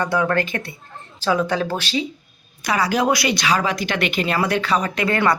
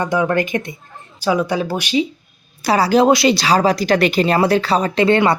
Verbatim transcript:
দরবারে খেতে। চলো তাহলে বসি। তার আগে অবশ্যই ঝাড়বাতিটা দেখে নিই, আমাদের খাওয়ার টেবিলের